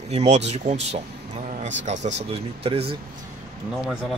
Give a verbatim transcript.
em modos de condução. Nesse caso dessa dois mil e treze, não, mas ela